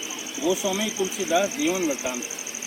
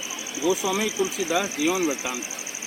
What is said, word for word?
गोस्वामी तुलसीदास जीवन वृत्तांत।